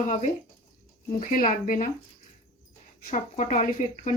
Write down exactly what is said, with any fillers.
হবে, মুখে লাগবে না। সব কটা অলিভ একটুখানি